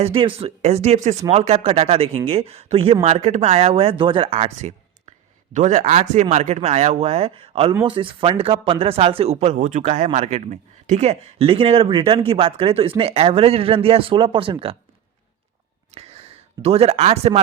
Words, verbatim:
HDFC small cap का data देखेंगे तो ये मार्केट में आया हुआ है दो हज़ार आठ से दो हज़ार आठ से ये मार्केट में आया हुआ है। ऑलमोस्ट इस फंड का पंद्रह साल से ऊपर हो चुका है मार्केट में, ठीक है। लेकिन अगर रिटर्न की बात करें तो इसने एवरेज रिटर्न दिया है सोलह परसेंट का। दो हज़ार आठ से